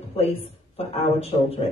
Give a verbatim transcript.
place for our children.